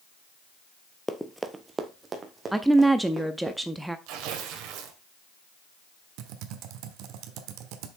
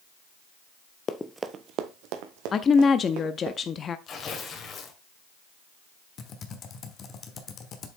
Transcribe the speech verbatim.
I can imagine your objection to Harry.